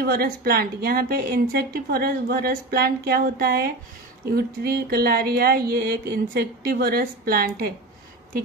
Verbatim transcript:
यूट्रिवरस plant, यहाँ पे insectivorous plant क्या होता है, यूट्रिकलारिया, ये एक इंसेक्टिवरस प्लांट है।